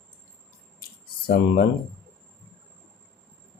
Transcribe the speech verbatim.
संबंध